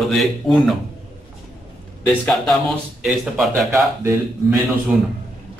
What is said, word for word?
de uno. Descartamos esta parte de acá del menos uno.